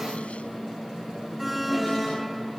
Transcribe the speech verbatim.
(no speech)